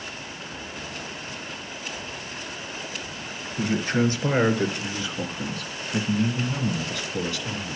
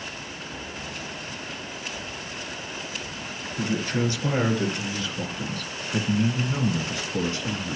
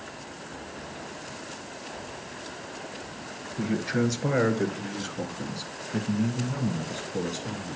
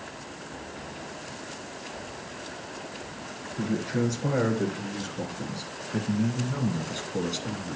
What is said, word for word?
Did it transpire that Jesus Hawkins had never known of its forest